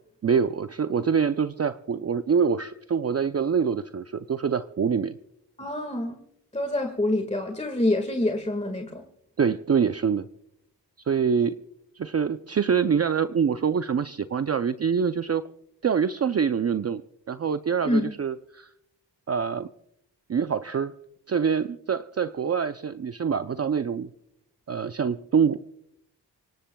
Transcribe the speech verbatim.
没有，我是我这边都是在湖，我因为我是生活在一个内陆的城市，都是在湖里面。啊，都是在湖里钓，就是也是野生的那种。对，都野生的。所以就是其实你刚才问我说为什么喜欢钓鱼，第一个就是钓鱼算是一种运动，然后第二个就嗯，是呃鱼好吃。这边在在国外是你是买不到那种呃像中国